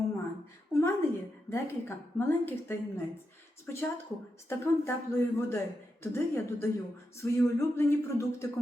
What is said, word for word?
Оман. У мене є декілька маленьких таємниць. Спочатку стакан теплої води. Туди я додаю свої улюблені продукти